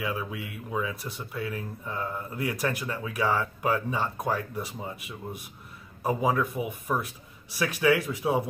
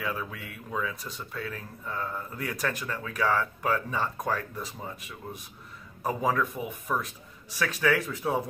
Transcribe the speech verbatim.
together, we were anticipating uh, the attention that we got, but not quite this much. It was a wonderful first six days. We still have